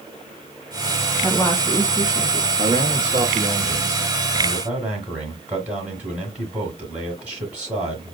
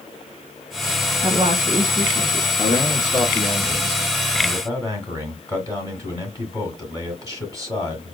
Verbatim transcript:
At last it was useless. I ran and stopped the engine, and without anchoring, got down into an empty boat that lay at the ship's side